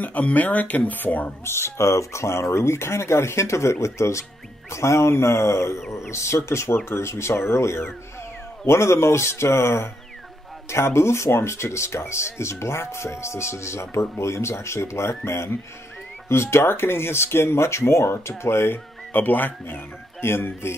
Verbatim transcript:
American forms of clownery. We kind of got a hint of it with those clown uh, circus workers we saw earlier. One of the most uh, taboo forms to discuss is blackface. This is uh, Bert Williams, actually a black man, who's darkening his skin much more to play a black man in the